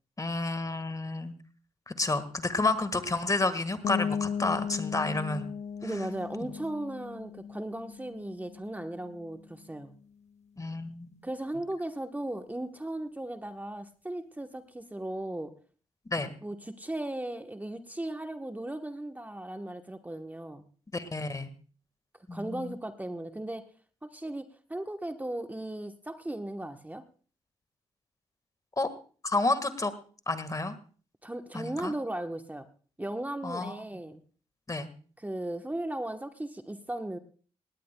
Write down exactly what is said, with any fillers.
음, 그쵸. 근데 그만큼 또 경제적인 효과를 뭐 갖다 준다 이러면, 네, 맞아요. 엄청난 그 관광 수입이 이게 장난 아니라고 들었어요. 음, 그래서 한국에서도 인천 쪽에다가 스트리트 서킷으로 네, 뭐 주최, 그러니까 유치하려고 노력은 한다라는 말을 들었거든요. 네. 그 관광 음, 효과 때문에. 근데 확실히 한국에도 이 서킷 있는 거 아세요? 어? 강원도 쪽 아닌가요? 전, 아닌가? 전라도로 알고 있어요. 어, 영암에 네. 그 포뮬라 원 서킷이 있었는데